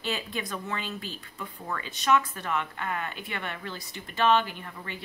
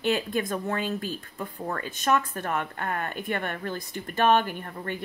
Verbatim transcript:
it gives a warning beep before it shocks the dog. Uh, if you have a really stupid dog and you have a regular